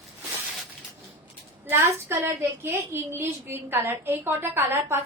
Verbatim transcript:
last colour দেখে English green colour, এই কটা কালার